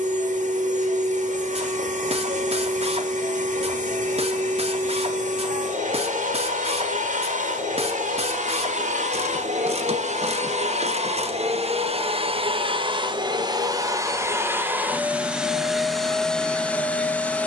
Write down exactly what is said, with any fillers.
(no speech)